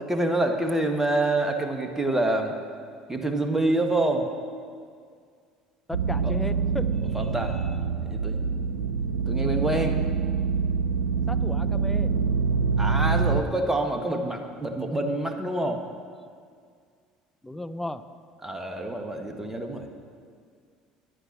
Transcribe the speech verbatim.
Cái phim đó là cái phim à, cái cái kêu là cái phim zombie đó phải không? Tất cả chết hết. Phải không ta? Tôi tôi nghe quen quen. Sát thủ Akame. À, cái con mà có bịt mặt, bịt một bên mắt đúng không? Đúng rồi, đúng rồi. Ờ, à, đúng rồi, đúng rồi, tôi nhớ đúng rồi.